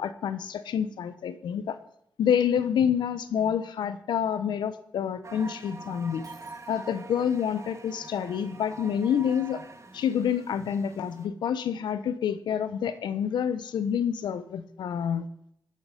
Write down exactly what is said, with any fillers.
at construction sites, I think. They lived in a small hut uh, made of uh, tin sheets only. Uh, the girl wanted to study, but many days uh, she couldn't attend the class because she had to take care of the younger siblings uh, with her.